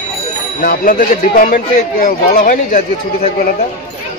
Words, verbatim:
না আপনাদেরকে ডিপার্টমেন্ট থেকে বলা হয়নি যে আজকে ছুটি থাকবে না? তা